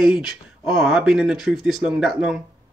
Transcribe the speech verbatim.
age, oh, I've been in the truth this long, that long.